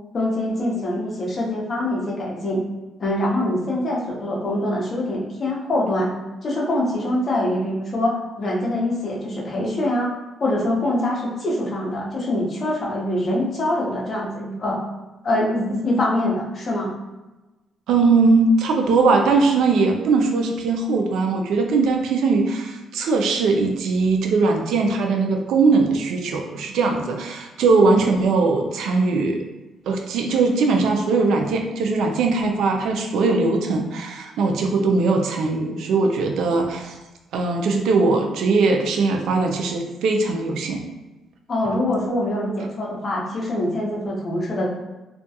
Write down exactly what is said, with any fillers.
中间进行一些设计方案的一些改进。嗯，然后你现在所做的工作呢，是有点偏后端，就是更集中在于，比如说软件的一些就是培训啊，或者说更加是技术上的，就是你缺少了与人交流的这样子一个呃一一方面的，是吗？嗯，差不多吧，但是呢，也不能说是偏后端，我觉得更加偏向于测试以及这个软件它的那个功能的需求是这样子，就完全没有参与，呃，基就是基本上所有软件，就是软件开发它的所有流程，那我几乎都没有参与，所以我觉得，嗯、就是对我职业生涯发展其实非常的有限。哦，如果说我没有理解错的话，其实你现在所从事的